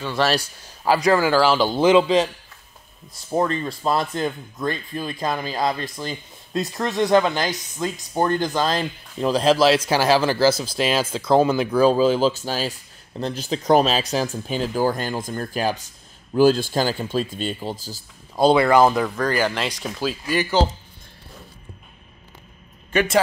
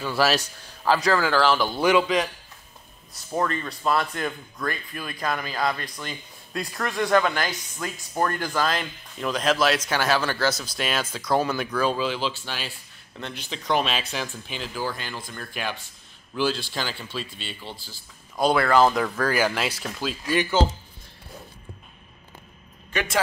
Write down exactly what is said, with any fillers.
Feels nice. I've driven it around a little bit. Sporty, responsive, great fuel economy, obviously. These Cruzes have a nice, sleek, sporty design. You know, the headlights kind of have an aggressive stance. The chrome in the grille really looks nice. And then just the chrome accents and painted door handles and mirror caps really just kind of complete the vehicle. It's just all the way around, they're very uh, nice, complete vehicle. Good time.